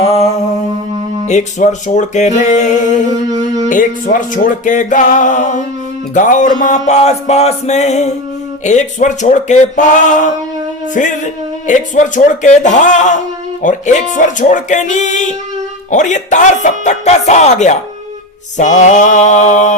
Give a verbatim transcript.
एक स्वर छोड़ के रे, एक स्वर छोड़ के गा, गा और माँ पास पास में, एक स्वर छोड़ के पा, फिर एक स्वर छोड़ के धा और एक स्वर छोड़ के नी, और ये तार सप्तक का सा आ गया। सा